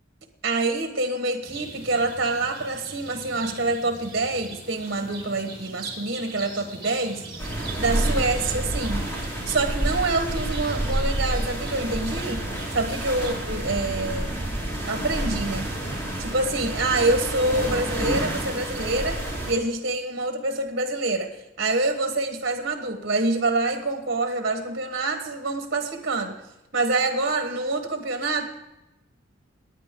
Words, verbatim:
Aí tem uma equipe que ela tá lá pra cima, assim, eu acho que ela é top dez, tem uma dupla aí masculina que ela é top dez, da Suécia, assim. Só que não é o tudo molegar, sabe o que eu entendi? Sabe o que eu é, aprendi, né? Tipo assim, ah, eu sou brasileira, você é brasileira, e a gente tem uma outra pessoa que é brasileira. Aí eu e você, a gente faz uma dupla, a gente vai lá e concorre a vários campeonatos e vamos classificando. Mas aí agora, no outro campeonato,